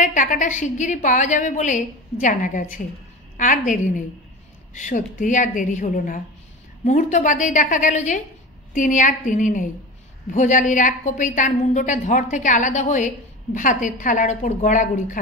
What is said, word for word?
টাকাটা শিগগিরই পাওয়া যাবে বলে জানা গেছে। আর দেরি নেই। সত্যি আর দেরি হলো না। মুহূর্ত বাদেই দেখা গেল যে তিনি আর তিনি নেই। ভোজালির এক কোপেই তার মুন্ডটা ধর থেকে আলাদা হয়ে ভাতের থালার ওপর গড়াগড়ি খা